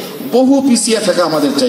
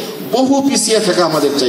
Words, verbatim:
বহু পিছিয়ে থাকা আমাদের চাই।